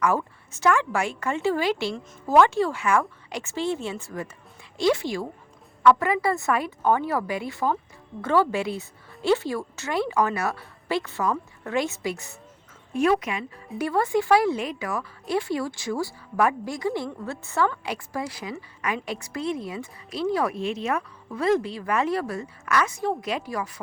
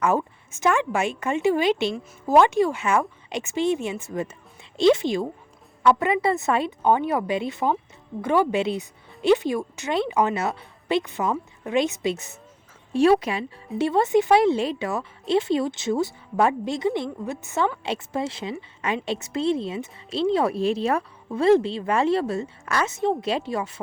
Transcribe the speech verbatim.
out, start by cultivating what you have experience with. If you apprentice on your berry farm, grow berries. If you train on a pig farm, raise pigs. You can diversify later if you choose, but beginning with some expression and experience in your area will be valuable as you get your